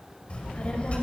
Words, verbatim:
Ada